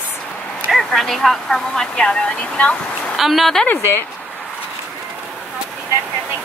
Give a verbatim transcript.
Sure, grande hot caramel macchiato. Anything else? Um, no, that is it. I'll see you next year. Thank you.